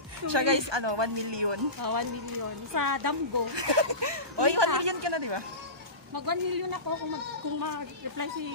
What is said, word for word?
Siya guys, ano, one million. Oh, one million. Sa Damgo. O, one million ka na, di ba? Mag one million ako kung mag-reply si